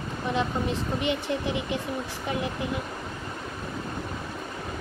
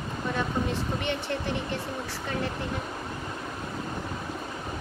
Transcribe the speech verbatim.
और अब हम इसको भी अच्छे तरीके से मिक्स कर लेते हैं।